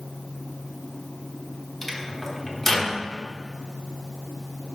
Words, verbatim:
(no speech)